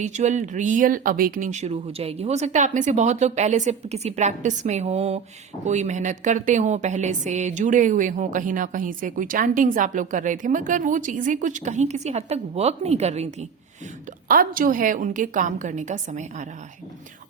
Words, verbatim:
Spiritual real awakening शुरू हो जाएगी। हो सकता है आप में से बहुत लोग पहले से किसी प्रैक्टिस में हो, कोई मेहनत करते हो, पहले से जुड़े हुए हो, कहीं ना कहीं से कोई चैंटिंग्स आप लोग कर रहे थे, मगर वो चीजें कुछ कहीं किसी हद तक वर्क नहीं कर रही थी। तो अब जो है उनके काम करने का समय आ रहा है।